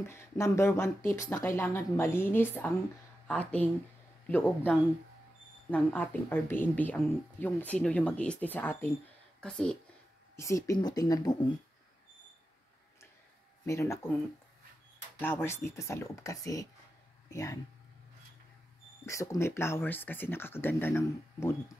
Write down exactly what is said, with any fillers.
number one tips na kailangan malinis ang ating loob ng ng ating Airbnb, ang yung sino yung mag-i-stay sa atin. Kasi isipin mo, tingnan mo, um, meron akong flowers dito sa loob kasi yan. Gusto ko may flowers kasi nakakaganda ng mood